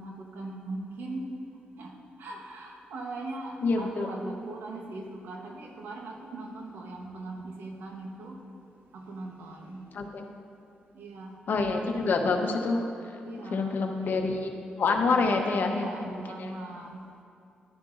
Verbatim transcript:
Bukan mungkin makanya Iya aku betul agak banget. kurang sih suka, tapi kemarin aku nonton kok yang Pengabdi Setan itu, aku nonton. Oke. Iya. Oh ya itu juga bagus itu Iya. film-film dari Joko Anwar ya itu ya Iya, yang Joko bikinnya. Anwar.